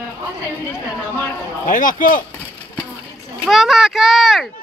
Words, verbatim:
Aseyhdistään Markolla. Hei Nakko! Come on, Marco!